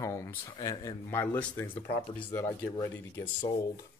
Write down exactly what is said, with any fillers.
homes and, and my listings, the properties that I get ready to get sold,